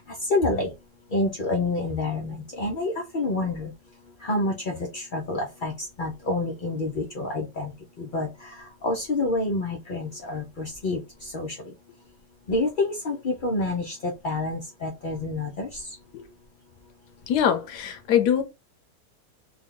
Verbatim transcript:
assimilate into a new environment. And I often wonder how much of the struggle affects not only individual identity but also the way migrants are perceived socially. Do you think some people manage that balance better than others? Yeah, I do.